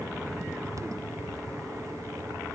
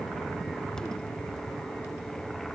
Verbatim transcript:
(no speech)